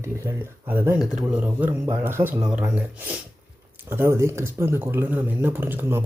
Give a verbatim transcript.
அதை தான் இங்கே திருவள்ளுவர் அவங்க ரொம்ப அழகாக சொல்ல வர்றாங்க. அதாவது கிறிஸ்ப அந்த குறள்லேருந்து நம்ம என்ன புரிஞ்சுக்கணும்